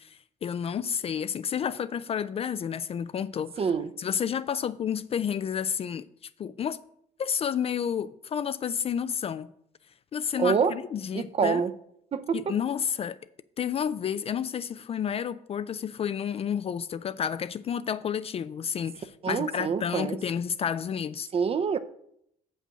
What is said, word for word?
Eu não sei, assim, que você já foi pra fora do Brasil, né? Você me contou. Se Sim. você já passou por uns perrengues assim, tipo, umas pessoas meio falando umas coisas sem noção. Você não Ou e acredita. como. E, nossa, teve uma vez, eu não sei se foi no aeroporto ou se foi num, num hostel que eu tava, que é tipo um hotel coletivo, assim, mais Sim, sim, baratão que tem conheço. nos Estados Unidos. Sim,